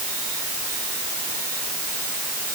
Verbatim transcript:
(no speech)